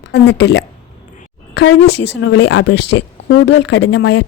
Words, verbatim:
വന്നിട്ടില്ല. കഴിഞ്ഞ സീസണുകളെ അപേക്ഷിച്ച് കൂടുതൽ കഠിനമായ